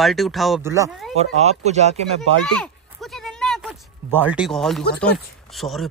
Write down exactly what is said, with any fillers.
बाल्टी उठाओ अब्दुल्ला, और आपको जाके मैं बाल्टी कुछ कुछ बाल्टी का हाल दिखाता हूँ। सारे